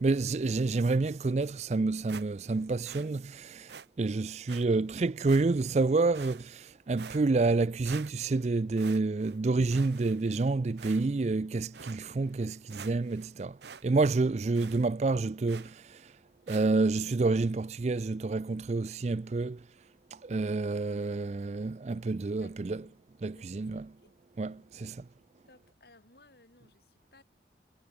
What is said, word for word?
Mais j'ai- j'aimerais bien connaître, ça me, ça me, ça me passionne et je suis euh, très curieux de savoir euh, un peu la, la cuisine, tu sais, des, des, euh, d'origine des, des gens, des pays, euh, qu'est-ce qu'ils font, qu'est-ce qu'ils aiment, et cetera. Et moi, je, je, de ma part, je te, euh, je suis d'origine portugaise, je te raconterai aussi un peu, euh, un peu de, un peu de la, la cuisine, ouais. Ouais, c'est ça. Top. Alors moi, euh, non, je suis pas